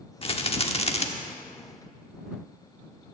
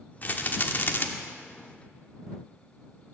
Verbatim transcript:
(no speech)